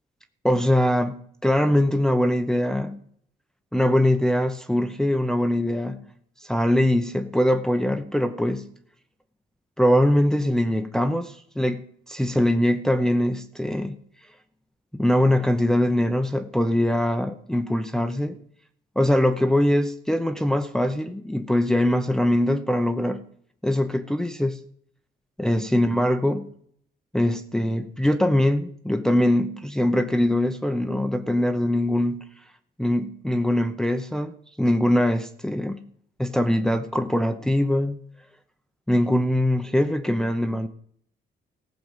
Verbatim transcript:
O sea, claramente una buena idea, una buena idea surge, una buena idea sale y se puede apoyar, pero pues probablemente si le inyectamos, le- si se le inyecta bien este, una buena cantidad de dinero, se podría impulsarse. O sea, lo que voy es, ya es mucho más fácil y pues ya hay más herramientas para lograr eso que tú dices. Eh, sin embargo, este, yo también, yo también pues, siempre he querido eso, el no depender de ningún, nin- ninguna empresa, ninguna, este, estabilidad corporativa, ningún jefe que me ande mandando.